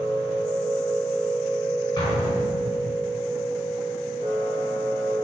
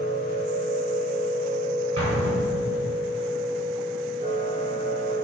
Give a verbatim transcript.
(no speech)